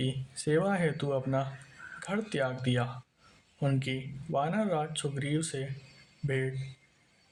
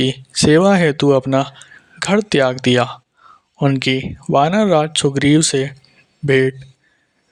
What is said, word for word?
की सेवा हेतु अपना घर त्याग दिया। उनकी वानर राज सुग्रीव से भेंट